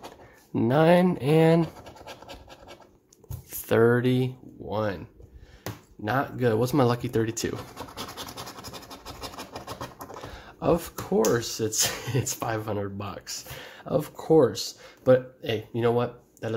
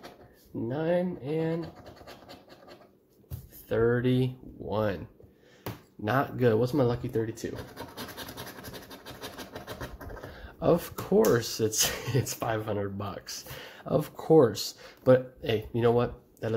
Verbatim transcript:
nine, and thirty-one. Not good. What's my lucky thirty-two? Of course, it's it's five hundred bucks. Of course. But hey, you know what?